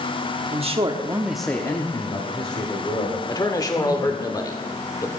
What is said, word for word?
In short, one may say anything about the history of the world. I try to show her all hurt nobody. But